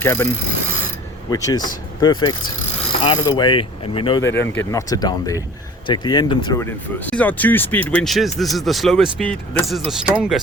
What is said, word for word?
cabin, which is perfect, out of the way, and we know they don't get knotted down there. Take the end and throw it in first. These are two speed winches. This is the slower speed. This is the stronger